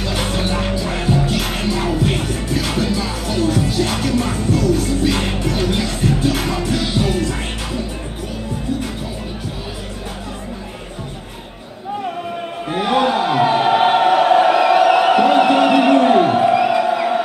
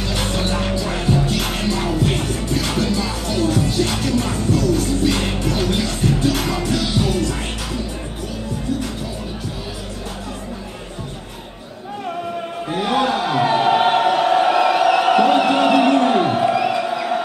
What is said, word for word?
Yeah.